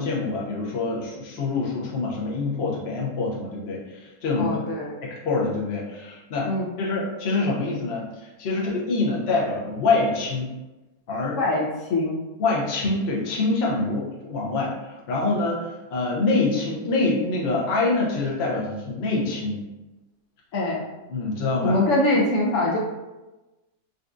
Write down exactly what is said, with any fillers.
线嘛，比如说输输入输出嘛，什么 import 跟 export 嘛，对不对？这种东西 哦对，export 对不对？那嗯，其实其实什么意思呢？其实这个 e 呢代表着外倾，而外倾，外倾对倾向于往外，然后呢呃内倾内那个 i 呢其实代表的是内倾，哎，嗯，知道吗？怎么个内倾法？就